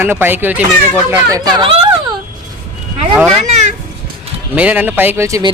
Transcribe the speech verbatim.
నన్ను పైకి పిలిచి మీరే కొట్లాడితే ఎట్లారా? మీరే నన్ను పైకి పిలిచి